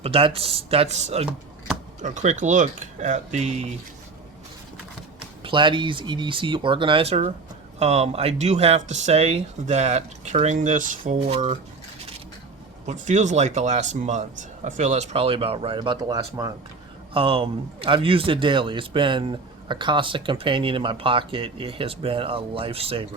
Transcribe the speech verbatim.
But that's that's a, a quick look at the Platies E D C organizer. Um, I do have to say that carrying this for what feels like the last month, I feel that's probably about right, about the last month. Um, I've used it daily. It's been a constant companion in my pocket. It has been a lifesaver.